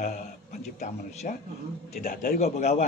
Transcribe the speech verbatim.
uh, pencipta manusia, uh-huh. tidak ada juga begawan.